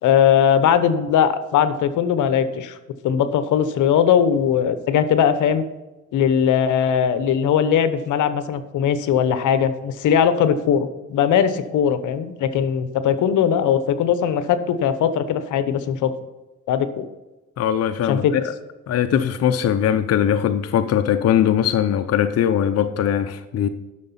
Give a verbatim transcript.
آه بعد ال- لا بعد التايكوندو ما لعبتش، كنت مبطل خالص رياضه واتجهت بقى فاهم لل للي هو اللعب في ملعب مثلا خماسي ولا حاجه، بس ليه علاقه بالكوره، بمارس الكوره فاهم، لكن كتايكوندو لا، او التايكوندو اصلا انا خدته كفتره كده في حياتي بس مش اكتر بعد الكوره اه والله عشان فاهم. فيتنس. أي طفل في مصر بيعمل كده، بياخد فترة تايكوندو مثلا أو كاراتيه ويبطل يعني.